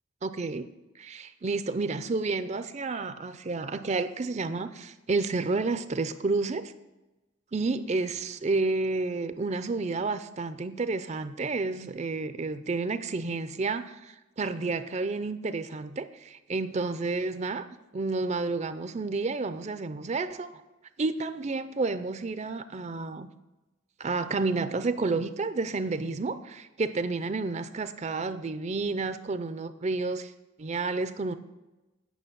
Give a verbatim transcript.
Ok, listo. Mira, subiendo hacia, hacia, aquí hay algo que se llama el Cerro de las Tres Cruces y es eh, una subida bastante interesante, es, eh, eh, tiene una exigencia cardíaca bien interesante. Entonces, nada, nos madrugamos un día y vamos y hacemos eso. Y también podemos ir a, a a caminatas ecológicas de senderismo que terminan en unas cascadas divinas, con unos ríos geniales, con